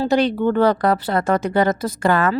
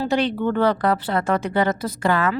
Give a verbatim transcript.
terigu dua cup atau tiga ratus gram,